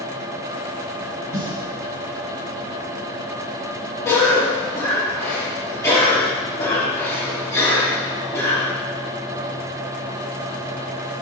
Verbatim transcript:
(no speech)